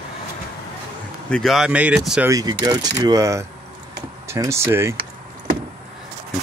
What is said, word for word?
The guy made it so he could go to uh, Tennessee.